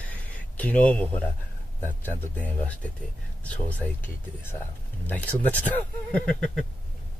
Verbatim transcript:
昨日もほらなっちゃんと電話してて詳細聞いててさ、泣きそうになっちゃった